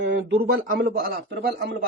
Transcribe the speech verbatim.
दुर्बल अम्ल वाला प्रबल अम्ल